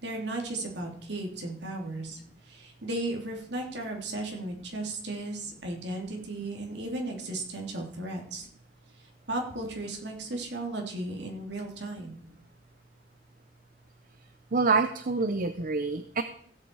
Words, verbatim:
They're not just about capes and powers. They reflect our obsession with justice, identity, and even existential threats. Pop culture is like sociology in real time. Well, I totally agree.